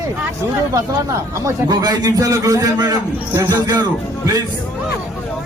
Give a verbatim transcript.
ఇంకొక ఐదు నిమిషాలు క్లోజ్ చేయండి మేడం. శేషస్ గారు ప్లీజ్.